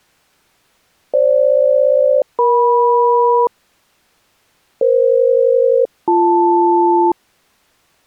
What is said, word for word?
(no speech)